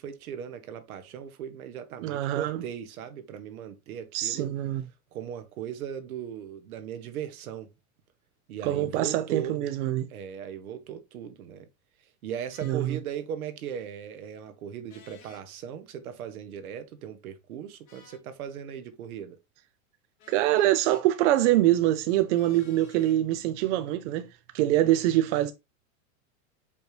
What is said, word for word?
foi tirando aquela paixão, eu fui imediatamente Aham, cortei, sabe? Para me manter aquilo sim. como uma coisa do, da minha diversão. E Como aí um passatempo voltou, mesmo ali. é, aí voltou tudo, né? E aí essa Não. corrida aí, como é que é? É uma corrida de preparação que você está fazendo direto, tem um percurso? Quanto você está fazendo aí de corrida? Cara, é só por prazer mesmo, assim. Eu tenho um amigo meu que ele me incentiva muito, né? Porque ele é desses de fazer